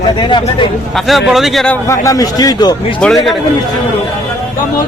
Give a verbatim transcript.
আপনি বড় দিকে এটা ফাঁকনা মিষ্টি হইতো বড় দিকে